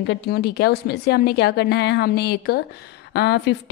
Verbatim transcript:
करती हूँ, ठीक है। उसमें से हमने क्या करना है, हमने एक फिफ्टी